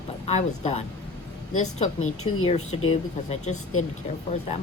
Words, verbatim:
but I was done. This took me two years to do because I just didn't care for it that much.